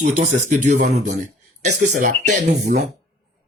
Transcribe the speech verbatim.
souhaitons, c'est ce que Dieu va nous donner. Est-ce que c'est la paix nous voulons?